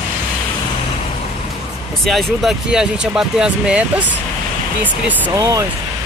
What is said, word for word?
Você ajuda aqui a gente a bater as metas de inscrições,